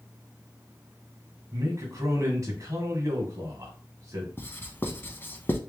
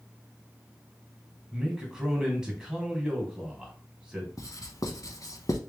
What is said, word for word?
Make a Cronin to Conal Yoclaw, said